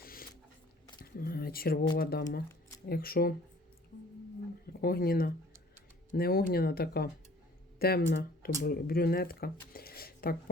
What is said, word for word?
червова дама. Якщо огняна, не огняна така, темна, то брюнетка. Так,